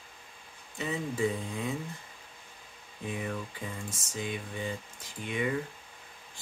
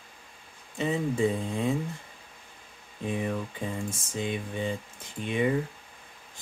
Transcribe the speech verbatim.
and then you can save it here.